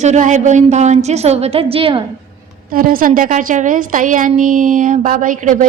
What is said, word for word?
सुरू आहे बहीण भावांची सोबतच जेवण. तर संध्याकाळच्या वेळेस ताई आणि बाबा इकडे